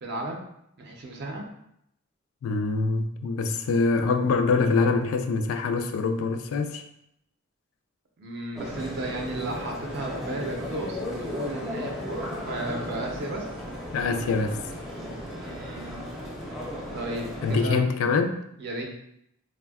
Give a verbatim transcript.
في العالم من حيث المساحة. مم. بس أكبر دولة في العالم من حيث المساحة نص أوروبا ونص آسيا. مم، بس انت يعني اللي حاططها في بالك تقصد تقول ان هي في في آسيا بس. لا، آسيا بس. طيب أديك هنت كمان. يا ريت.